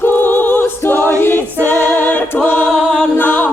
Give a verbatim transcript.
Пустої церква на